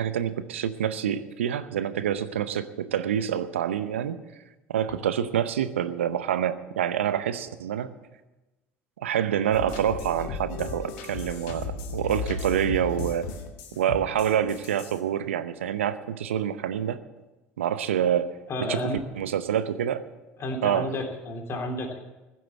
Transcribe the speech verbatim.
حاجة تانية كنت أشوف نفسي فيها زي ما أنت كده شُفت نفسك في التدريس أو التعليم يعني، أنا كنت أشوف نفسي في المحاماة، يعني أنا باحس إن أنا أحب إن أنا أترافع عن حد أو أتكلم و وألقي قضية و و وأحاول أجد فيها ثغور يعني فاهمني، عارف أنت شغل المحامين ده؟ ما أعرفش آه، بتشوفه في أن المسلسلات وكده؟ أنت آه، عندك أنت عندك